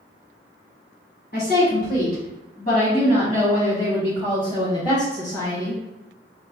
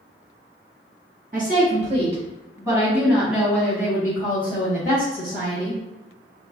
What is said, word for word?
I say complete, but I do not know whether they would be called so in the best society.